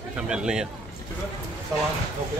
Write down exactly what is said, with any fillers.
मिलनी है।